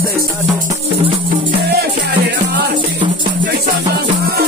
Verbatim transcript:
They